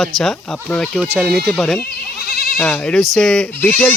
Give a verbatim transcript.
আচ্ছা আপনারা কেউ চাইলে নিতে পারেন। হ্যাঁ এটা হচ্ছে বিটেল